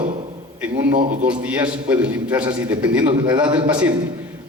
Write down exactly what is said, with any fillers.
en uno o dos días puede limpiarse así, dependiendo de la edad del paciente.